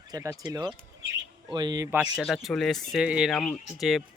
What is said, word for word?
বাচ্চাটা ছিল, ওই বাচ্চাটা চলে এসছে। এরম যে